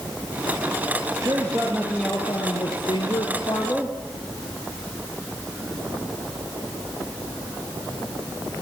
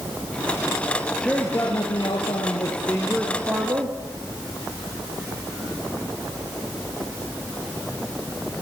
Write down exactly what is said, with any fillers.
Sure you've got nothing else on this finger, Fargo?